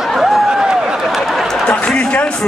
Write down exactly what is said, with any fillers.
Dacht je niet,